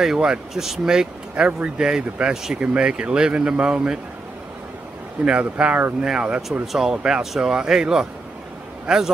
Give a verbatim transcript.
Tell you what, just make every day the best you can make it. Live in the moment. You know, the power of now. That's what it's all about. So, uh, hey, look, as